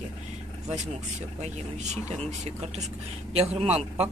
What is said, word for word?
Возьму все, поем. Щи, там и все, картошку. Я говорю, мам,